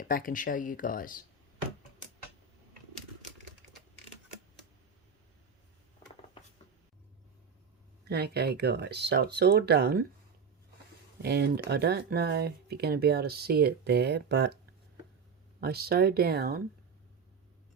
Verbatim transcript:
it back and show you guys. Okay guys, so it's all done, and I don't know if you're going to be able to see it there, but I sew down